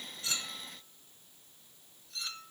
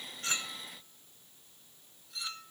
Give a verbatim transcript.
(no speech)